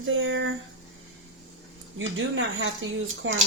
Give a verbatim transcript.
there. You do not have to use corn